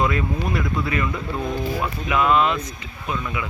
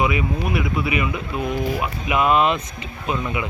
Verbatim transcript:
കുറേ മൂന്ന് എടുപ്പ് തിരിയുണ്ട്. ലാസ്റ്റ് ഒരെണ്ണം കിടക്കും.